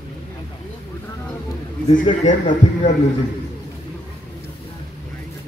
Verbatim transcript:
This is a game, nothing we are losing.